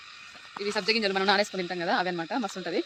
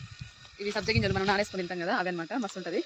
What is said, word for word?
ఇవి సబ్జగింజలు మనం నానేసుకొని తింటాం కదా, అవి అనమాట. మస్తు ఉంటుంది.